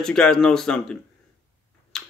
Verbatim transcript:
Let you guys know something.